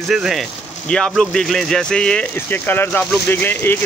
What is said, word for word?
हैं ये आप लोग देख लें। जैसे ये इसके कलर्स आप लोग देख लें, एक